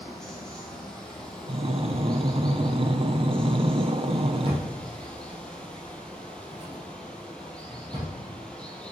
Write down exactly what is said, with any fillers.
(no speech)